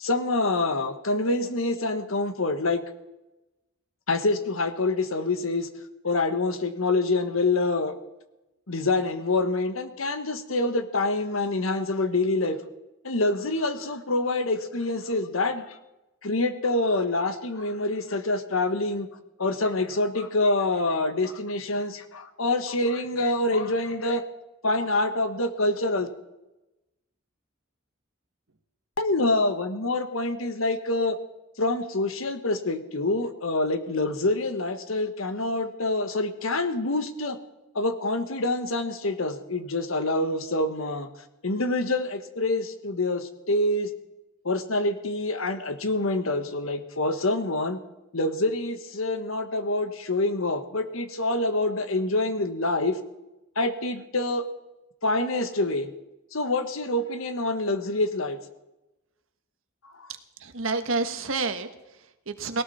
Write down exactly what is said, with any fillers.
some uh, convenience and comfort, like access to high quality services or advanced technology and well uh, designed environment, and can just save the time and enhance our daily life. And luxury also provide experiences that create uh, lasting memories, such as traveling or some exotic uh, destinations, or sharing uh, or enjoying the fine art of the culture. And uh, one more point is like uh, from social perspective, uh, like luxurious lifestyle cannot, uh, sorry, can boost uh, our confidence and status. It just allows some uh, individual express to their taste, personality, and achievement also. Like for someone, luxury is uh, not about showing off, but it's all about the enjoying the life at its uh, finest way. So, what's your opinion on luxurious life? Like I said, it's not